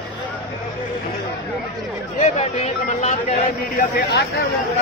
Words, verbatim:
ये बैठे हैं कमलनाथ कह रहे हैं मीडिया से आकर